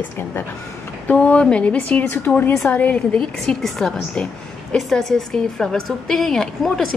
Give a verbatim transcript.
इसके अंदर। तो मैंने भी सीड इसको तोड़ दिए सारे, लेकिन देखिए सीड किस तरह बनते हैं। इस तरह से इसके फ्लावर सूखते हैं, या एक मोटा सी